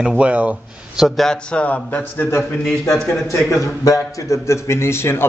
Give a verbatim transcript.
and well. So that's uh, that's the definition. That's going to take us back to the definition of